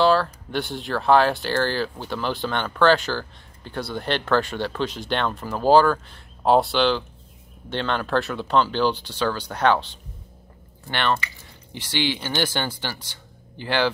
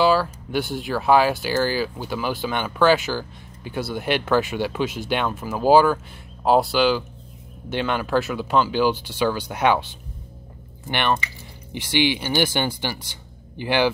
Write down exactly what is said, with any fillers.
are, this is your highest area with the most amount of pressure because of the head pressure that pushes down from the water. Also, the amount of pressure the pump builds to service the house. Now, you see in this instance, you have